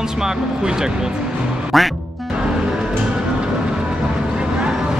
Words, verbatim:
Smaak op een goede jackpot.